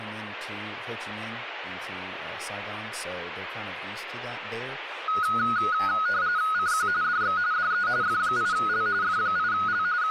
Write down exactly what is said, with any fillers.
come into Ho Chi Minh, into uh, Saigon, so they're kind of used to that there. It's when you get out of the city, yeah, that out of the touristy areas, yeah. Mm-hmm.